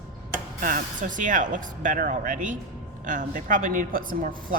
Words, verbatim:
Um, so see how it looks better already? Um, they probably need to put some more flour.